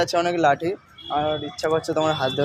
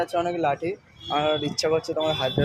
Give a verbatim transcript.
আছে অনেক লাঠি আর ইচ্ছা করছে তোমার হাত